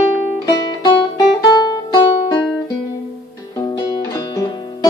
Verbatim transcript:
(no speech)